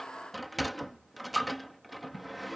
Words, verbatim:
(no speech)